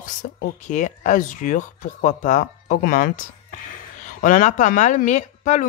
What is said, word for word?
Ok, azur, pourquoi pas, augmente. On en a pas mal, mais pas le